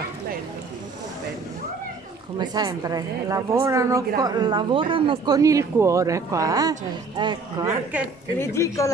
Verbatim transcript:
Bello, molto bello. Come sempre, lavorano, co lavorano con il cuore qua, eh? Certo. Ecco, anche vi dico